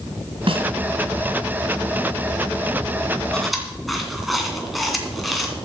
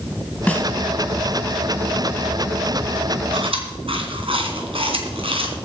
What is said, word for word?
(no speech)